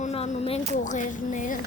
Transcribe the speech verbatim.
Un home corrent negre